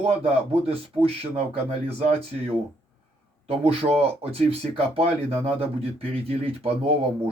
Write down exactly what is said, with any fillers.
Вода буде спущена в каналізацію, тому що оці всі копалини треба буде переділити по-новому.